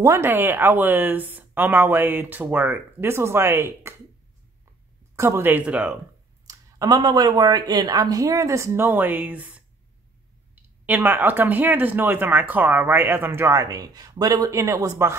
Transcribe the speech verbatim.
One day I was on my way to work. This was like a couple of days ago. I'm on my way to work and I'm hearing this noise in my, like I'm hearing this noise in my car, right, as I'm driving. But it was, and it was behind